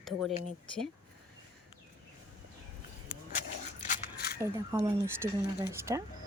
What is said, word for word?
করে নিচ্ছে। এই দেখো আমার মিষ্টি কুমড়া গাছটা।